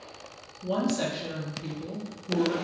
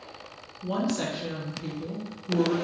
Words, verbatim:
One section on people who